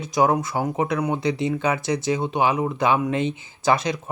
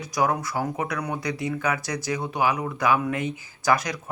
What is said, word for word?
চরম সংকটের মধ্যে দিন কাটছে, যেহেতু আলুর দাম নেই, চাষের